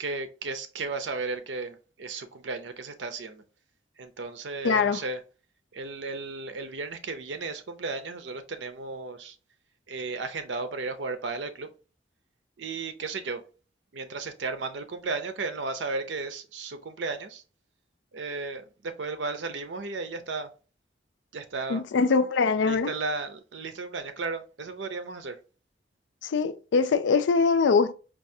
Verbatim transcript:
¿qué, qué, es, qué va a saber el que es su cumpleaños el que se está haciendo? Entonces, no Claro. sé, el, el, el viernes que viene es su cumpleaños, nosotros tenemos eh, agendado para ir a jugar pádel al club. Y qué sé yo, mientras esté armando el cumpleaños, que él no va a saber que es su cumpleaños, eh, después del cual salimos y ahí ya está, ya está En su cumpleaños, lista ¿verdad? la, listo el cumpleaños, claro, eso podríamos hacer. Sí, ese, ese día me gusta.